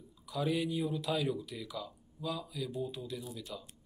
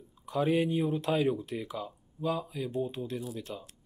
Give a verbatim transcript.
加齢による体力低下は冒頭で述べた